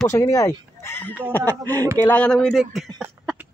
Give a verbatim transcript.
Tapos ang ini ay. Kailangan ng medic.